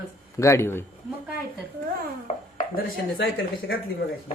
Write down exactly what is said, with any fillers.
गाडी होय मग काय तर दर्शनने सायकल कशी घातली मग